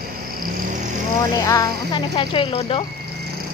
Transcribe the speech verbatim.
Mo ni ang usa ni sa choy lodo.